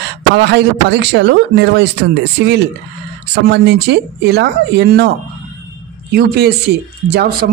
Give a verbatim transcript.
పదహైదు పరీక్షలు నిర్వహిస్తుంది. సివిల్ సంబంధించి ఇలా ఎన్నో యూపీఎస్సీ జాబ్